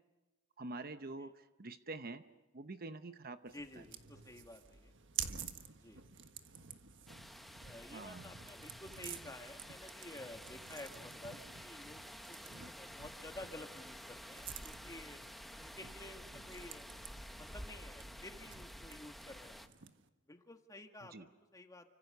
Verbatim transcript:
हमारे जो रिश्ते हैं, वो भी कहीं न कहीं खराब कर जी, सकता जी, है। बिल्कुल सही बात है ये। जी। जी। अ, ये बात हाँ। आपने बिल्कुल सही कहा है। मैंने भी अ, देखा है बहुत बार कि लोग सोशल मीडिया का बहुत ज़्यादा गलत यूज़ करते हैं, जो कि उनके लिए उसका कोई मतलब नहीं है, फिर भी उसको यूज़ कर रहे हैं। बिल्कुल सही कहा आपने, जी। बिल्कुल सही बात